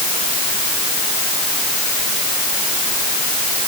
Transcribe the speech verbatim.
(no speech)